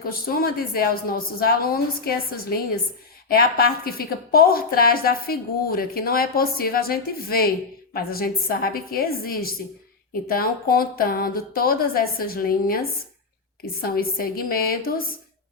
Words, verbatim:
costuma dizer aos nossos alunos que essas linhas é a parte que fica por trás da figura, que não é possível a gente ver, mas a gente sabe que existe. Então, contando todas essas linhas, que são os segmentos,